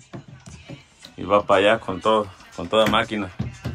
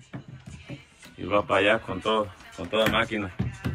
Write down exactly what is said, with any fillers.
Y va para allá con todo, con toda máquina.